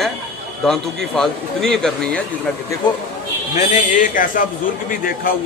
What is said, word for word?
दांतों की हिफाजत उतनी ही करनी है जितना कि देखो मैंने एक ऐसा बुजुर्ग भी देखा हुआ